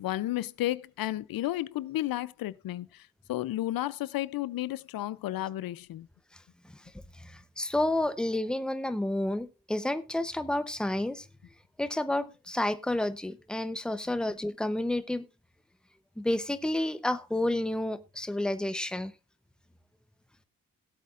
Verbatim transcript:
one mistake, and you know it could be life threatening. So lunar society would need a strong collaboration. So, living on the moon isn't just about science, it's about psychology and sociology, community, basically, a whole new civilization.